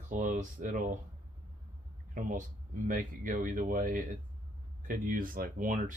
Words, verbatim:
close, it'll almost make it go either way. It could use like one or